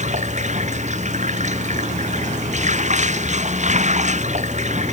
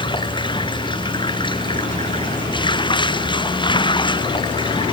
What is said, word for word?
(no speech)